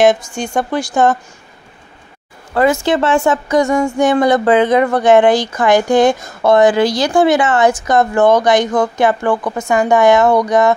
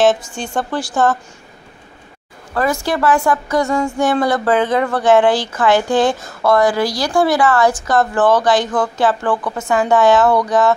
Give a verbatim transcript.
KFC सब कुछ था। और उसके बाद सब कज़न्स ने मतलब बर्गर वगैरह ही खाए थे। और ये था मेरा आज का व्लॉग। आई होप कि आप लोगों को पसंद आया होगा।